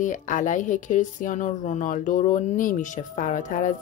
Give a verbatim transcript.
علیه کریستیانو رونالدو رو نمیشه فراتر از